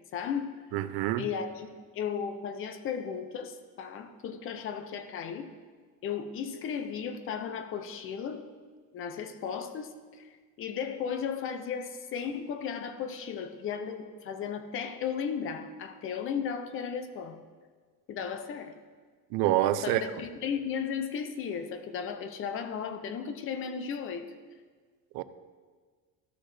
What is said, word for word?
sabe. E Uhum. aí eu fazia as perguntas, tá, tudo que eu achava que ia cair, eu escrevia o que estava na apostila, nas respostas, e depois eu fazia sempre copiar da apostila, ia le- fazendo até eu lembrar, até eu lembrar o que era a resposta. E dava certo. Só Nossa, que é. depois de três dias eu esquecia, só que dava, eu tirava nove, eu nunca tirei menos de oito.